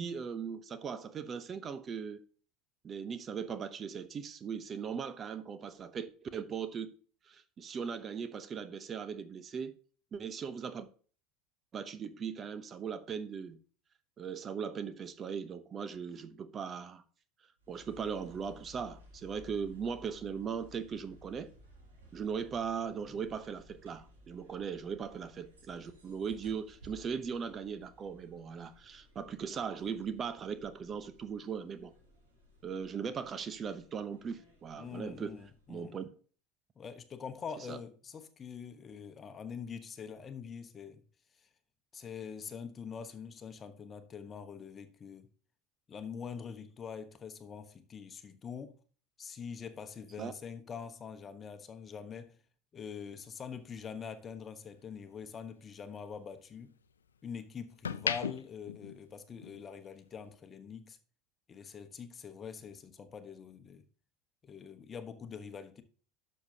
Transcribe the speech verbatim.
euh, ça quoi, ça fait vingt-cinq ans que les Knicks n'avaient pas battu les Celtics. Oui, c'est normal quand même qu'on fasse la fête, peu importe si on a gagné parce que l'adversaire avait des blessés. Mais si on ne vous a pas battu depuis, quand même, ça vaut la peine de, euh, ça vaut la peine de festoyer. Donc moi, je ne peux pas, bon, je peux pas leur en vouloir pour ça. C'est vrai que moi, personnellement, tel que je me connais, je n'aurais pas, donc j'aurais pas fait la fête là. Je me connais, je n'aurais pas fait la fête là. Je, dit, je me serais dit, on a gagné, d'accord, mais bon, voilà. Pas plus que ça. J'aurais voulu battre avec la présence de tous vos joueurs, mais bon. Euh, je ne vais pas cracher sur la victoire non plus. Voilà, mmh, voilà un peu mmh, mon point. Ouais, je te comprends. Euh, sauf que euh, en N B A, tu sais, la N B A, c'est, c'est, c'est un tournoi, c'est un championnat tellement relevé que la moindre victoire est très souvent fictive. Surtout si j'ai passé vingt-cinq ans sans jamais, sans jamais, euh, sans ne plus jamais atteindre un certain niveau et sans ne plus jamais avoir battu une équipe rivale, euh, euh, parce que euh, la rivalité entre les Knicks et les Celtics, c'est vrai, c'est, ce ne sont pas des... des euh, il y a beaucoup de rivalités